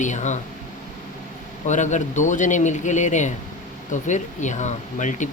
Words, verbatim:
यहाँ, और अगर दो जने मिलके ले रहे हैं तो फिर यहाँ मल्टीप्लाई